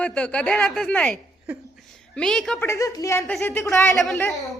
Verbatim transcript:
होतं का ध्यानातच नाही. मी कपडे धुतली आणि तसे तिकडं आयला म्हणलं